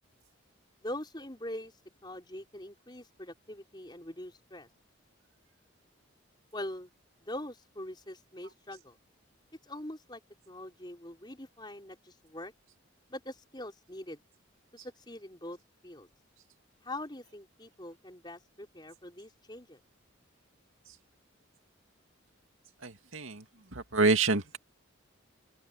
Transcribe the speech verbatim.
Those who embrace technology can increase productivity and reduce stress, while those who resist may struggle. It's almost like technology will redefine not just work, but the skills needed to succeed in both fields. How do you think people can best prepare for these changes? I think preparation